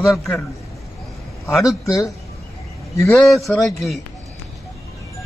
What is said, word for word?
முதல் கேள்வி. அடுத்து இதே சிறைக்கு